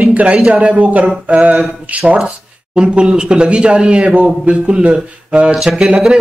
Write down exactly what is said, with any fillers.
कराई जा रहा है, वो शॉट्स उनको उसको लगी जा रही है, वो बिल्कुल छक्के लग रहे हैं।